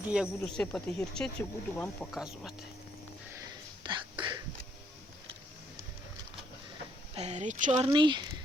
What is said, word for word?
Як буду сипати гірчицю, буду вам показувати. Так. Перець чорний.